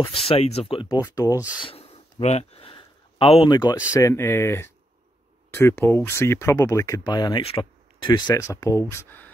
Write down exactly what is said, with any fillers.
Both sides I've got both doors, right? I only got sent uh, two poles, so you probably could buy an extra two sets of poles.